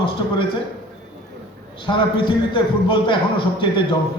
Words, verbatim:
নষ্ট করেছে। সারা পৃথিবীতে ফুটবল তো এখনো সবচেয়ে জনপ্রিয়।